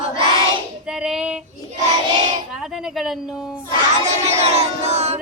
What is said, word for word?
ಇತರೆ ಸಾಧನಗಳನ್ನು